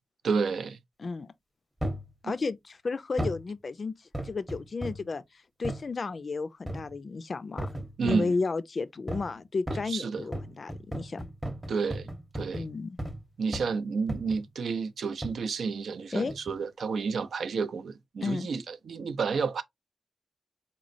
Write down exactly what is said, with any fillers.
对。嗯。而且不是喝酒，你本身这个酒精的这个对肾脏也有很大的影响嘛，嗯、因为要解毒嘛，对肝也有很大的影响。对对、嗯，你像你你对酒精对肾影响，就像你说的，它会影响排泄功能。你就一、嗯、你你本来要排。